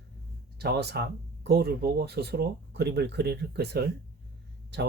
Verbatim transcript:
자화상, 거울을 보고 스스로 그림을 그리는 것을